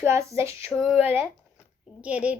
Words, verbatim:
Biraz size şöyle geri